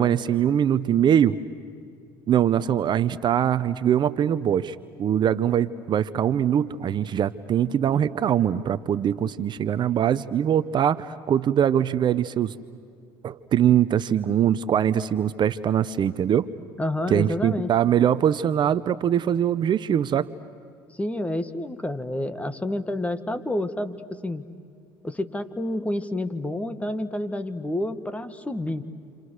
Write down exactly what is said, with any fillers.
permaneceu em um minuto e meio. Não, nação, a gente tá. A gente ganhou uma play no bot. O dragão vai, vai ficar um minuto. A gente já tem que dar um recal, mano, pra poder conseguir chegar na base e voltar quando o dragão tiver ali seus trinta segundos, quarenta segundos prestes pra nascer, entendeu? Aham, que a gente tem que estar melhor posicionado pra poder fazer o objetivo, saca? Sim, é isso mesmo, cara. É, a sua mentalidade tá boa, sabe? Tipo assim, você tá com um conhecimento bom e tá na mentalidade boa pra subir.